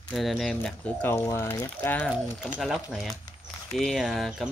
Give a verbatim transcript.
nên anh em đặt cửa câu nhắc cá cấm cá lóc này với cấm